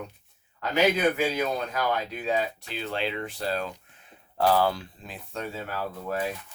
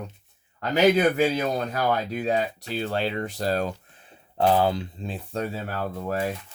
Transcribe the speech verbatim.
I may do a video on how I do that too later, so um, let me throw them out of the way.